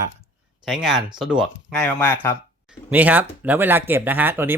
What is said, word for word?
ใช้งานสะดวกง่ายมากๆครับนี่ครับแล้วเวลาเก็บนะฮะตัวนี้